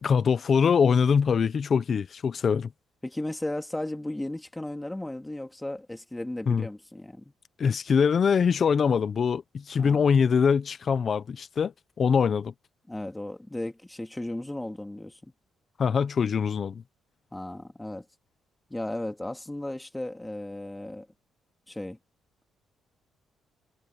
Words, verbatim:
God of War'u oynadım tabii ki. Çok iyi. Çok severim. Peki mesela sadece bu yeni çıkan oyunları mı oynadın yoksa eskilerini de Hmm. biliyor musun yani? Eskilerini hiç oynamadım. Bu Ha, iki bin on yedide çıkan vardı işte. Onu oynadım. evet, o direkt şey çocuğumuzun olduğunu diyorsun. Haha, çocuğumuzun oldu. Ha, evet. Ya evet, aslında işte eee, şey